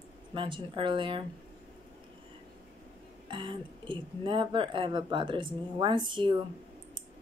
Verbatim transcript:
mentioned earlier, and it never ever bothers me. Once you